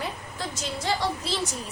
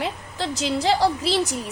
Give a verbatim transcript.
तो जिंजर और green chillies